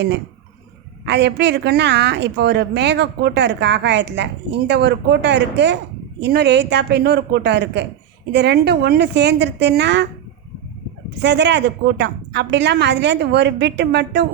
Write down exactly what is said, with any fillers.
அது எப்படி இருக்குன்னா, இப்போ ஒரு மேக கூட்டம் இருக்குது ஆகாயத்தில். இந்த ஒரு கூட்டம் இருக்குது, இன்னொரு எய்த்தாப்பில் இன்னொரு கூட்டம் இருக்குது. இந்த ரெண்டும் ஒன்று சேர்ந்துருத்துன்னா செதறாது கூட்டம். அப்படி இல்லாமல் அதுலேருந்து ஒரு பிட்டு மட்டும்